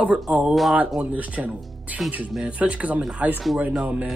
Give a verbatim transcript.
covered a lot on this channel. Teachers, man, especially because I'm in high school right now, man.